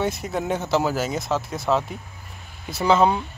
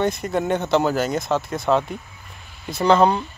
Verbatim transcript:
इसके गन्ने ख़त्म हो जाएंगे साथ के साथ ही। इसमें हम